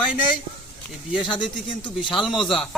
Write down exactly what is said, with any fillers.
নাই এই বিয়ে শাদীতে কিন্তু বিশাল মজা।